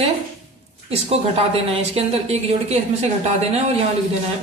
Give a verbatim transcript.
इसको घटा देना है, इसके अंदर एक जोड़ के इसमें से घटा देना है और यहाँ लिख देना है